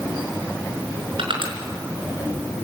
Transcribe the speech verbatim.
(no speech)